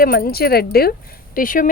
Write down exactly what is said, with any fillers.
మంచి red tissue